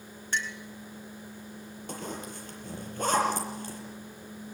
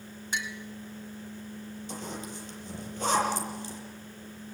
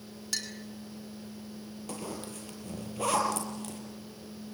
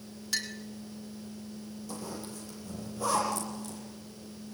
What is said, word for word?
(no speech)